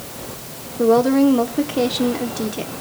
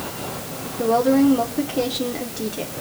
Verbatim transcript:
Bewildering multiplication of details.